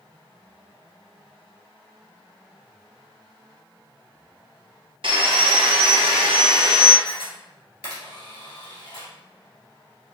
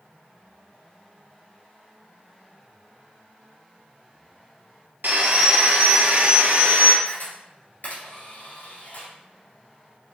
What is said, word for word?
(no speech)